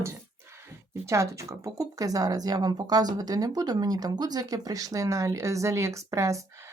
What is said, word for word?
Дівчаточка, покупки зараз я вам показувати не буду. Мені там гудзики прийшли на, з Аліекспрес.